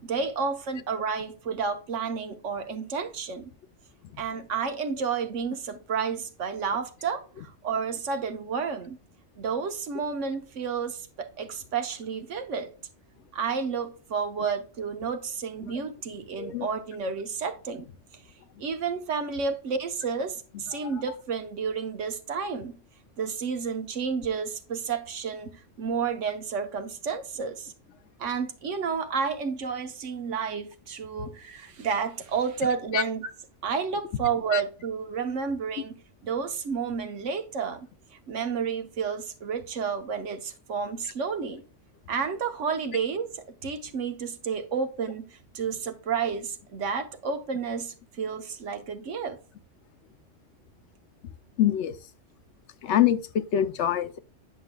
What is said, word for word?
They often arrive without planning or intention, and I enjoy being surprised by laughter or a sudden warmth. Those moments feel sp- especially vivid. I look forward to noticing beauty in ordinary setting. Even familiar places seem different during this time. The season changes perception more than circumstances. And you know, I enjoy seeing life through that altered lens. I look forward to remembering those moments later. Memory feels richer when it's formed slowly. And the holidays teach me to stay open to surprise. That openness feels like a gift. Yes, unexpected joys